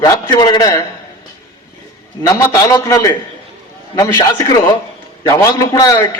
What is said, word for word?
ವ್ಯಾಪ್ತಿ ಒಳಗಡೆ ನಮ್ಮ ತಾಲೂಕಿನಲ್ಲಿ ನಮ್ಮ ಶಾಸಕರು ಯಾವಾಗಲೂ ಕೂಡ